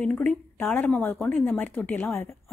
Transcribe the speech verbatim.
பெண்குடி dollar அம்மா கொண்டு இந்த மாதிரி தொட்டியெல்லாம்